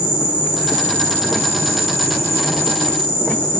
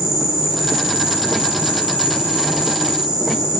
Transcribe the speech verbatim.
(no speech)